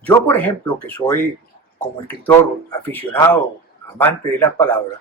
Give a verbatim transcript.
Yo, por ejemplo, que soy como escritor aficionado, amante de las palabras,